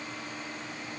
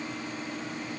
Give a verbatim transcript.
(no speech)